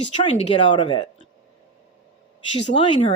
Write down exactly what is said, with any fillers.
She's trying to get out of it. She's lying her